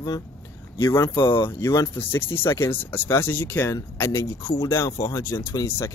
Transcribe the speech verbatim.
You run for you run for sixty seconds as fast as you can, and then you cool down for one hundred twenty seconds.